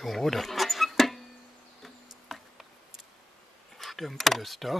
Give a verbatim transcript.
So, der Stempel ist da.